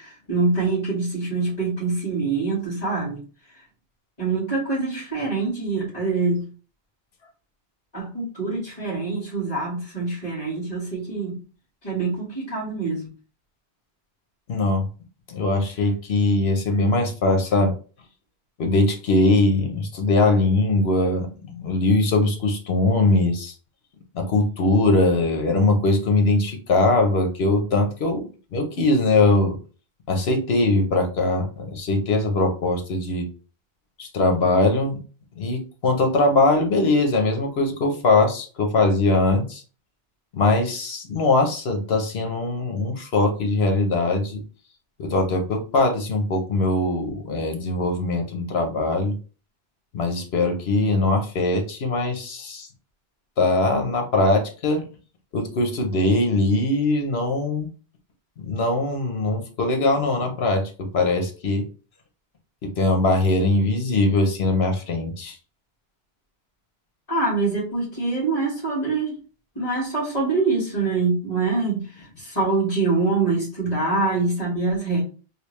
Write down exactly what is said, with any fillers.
Não tem aquele sentimento de pertencimento, sabe? É muita coisa diferente, é, a cultura é diferente, os hábitos são diferentes. Eu sei que, que é bem complicado mesmo. Não, eu achei que ia ser bem mais fácil, sabe? Eu dediquei, estudei a língua, li sobre os costumes, a cultura, era uma coisa que eu me identificava, que eu, tanto que eu, eu quis, né? Eu aceitei vir para cá, aceitei essa proposta de, de trabalho, e quanto ao trabalho, beleza, é a mesma coisa que eu faço, que eu fazia antes, mas, nossa, tá sendo um, um choque de realidade. Eu tô até preocupado, assim, um pouco com o meu eh, desenvolvimento no trabalho, mas espero que não afete, mas tá na prática, tudo que eu estudei, li, não, não, não ficou legal não na prática. Parece que, que tem uma barreira invisível assim na minha frente. Ah, mas é porque não é sobre, não é só sobre isso, né? Não é só o idioma, estudar e saber as regras.